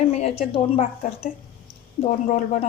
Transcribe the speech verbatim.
मी याचे दोन भाग करते, दोन रोल बनव